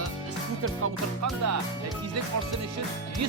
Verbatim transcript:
skuter kabutar qanda izlek qolsin uchun yuz